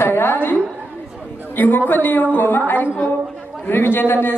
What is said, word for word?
tayari inkoko niyo ngoma ariko bigenda neza.